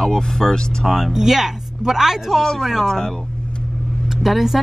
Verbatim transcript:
Our first time. Yes, but I told Rayon that instead